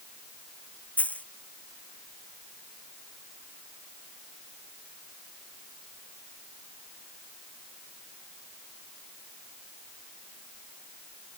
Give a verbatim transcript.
(no speech)